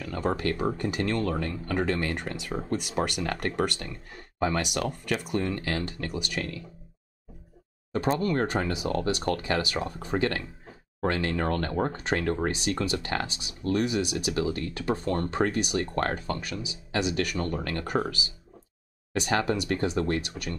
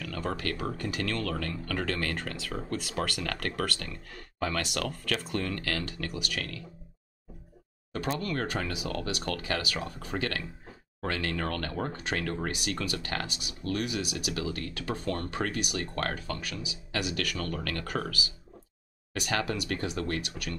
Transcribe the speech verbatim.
of our paper, Continual Learning Under Domain Transfer with Sparse Synaptic Bursting, by myself, Jeff Clune, and Nicholas Cheney. The problem we are trying to solve is called catastrophic forgetting, wherein a neural network trained over a sequence of tasks loses its ability to perform previously acquired functions as additional learning occurs. This happens because the weight switching